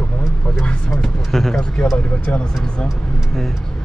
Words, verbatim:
Pode avançar mais um pouquinho, caso que ela vai tirar a nossa visão. É.